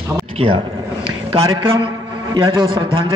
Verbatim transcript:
हम किया कार्यक्रम या जो श्रद्धांजलि